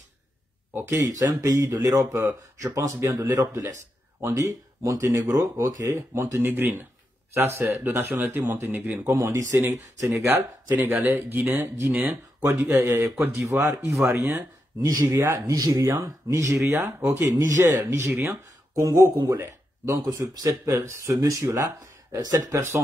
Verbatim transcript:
Ok, c'est un pays de l'Europe, euh, je pense bien de l'Europe de l'Est. On dit Monténégro, ok, monténégrine. Ça, c'est de nationalité monténégrine. Comme on dit Séné Sénégal, Sénégalais, Guinéen, Guinéen, Côte d'Ivoire, Ivoirien, Nigeria, Nigérian, Nigeria, ok, Niger, Nigérien, Congo, Congolais. Donc, ce, cette, ce monsieur-là, cette personne